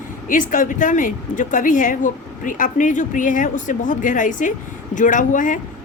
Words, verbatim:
इस कविता में जो कवि है वो अपने जो प्रिय है उससे बहुत गहराई से जुड़ा हुआ है